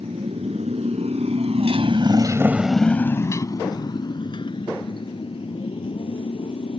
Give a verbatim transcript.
(no speech)